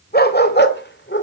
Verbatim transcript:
(no speech)